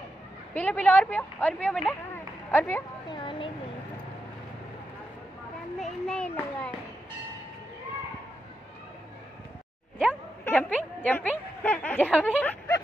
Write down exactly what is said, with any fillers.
P low P low और पियो और पियो बेटा और पियो। नहीं लगा जंप जंपिंग जंपिंग जंपिंग